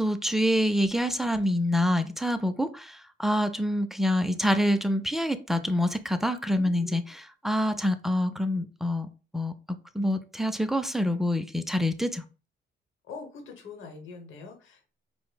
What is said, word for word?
또 주위에 얘기할 사람이 있나 이렇게 찾아보고, 아 좀 그냥 '이 자리를 좀 피해야겠다. 좀 어색하다.' 그러면은 인제 아 장 어 그럼 어 뭐 어 그 뭐 "대화 즐거웠어." 이러고 이렇게 자리를 뜨죠. 어 그것도 좋은 아이디어인데요.